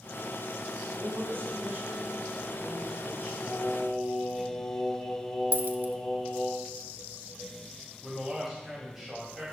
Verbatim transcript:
With the last cannon shot,